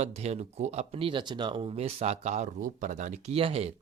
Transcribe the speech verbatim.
अध्ययन को अपनी रचनाओं में साकार रूप प्रदान किया है।